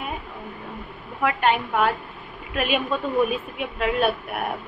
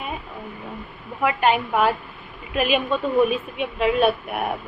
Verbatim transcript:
और बहुत टाइम बाद लिटरली हमको तो होली से भी अब डर लगता है।